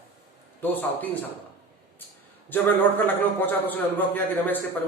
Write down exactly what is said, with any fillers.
दो साल तीन साल बाद जब मैं लौटकर लखनऊ पहुंचा तो उसने अनुभव किया कि रमेश के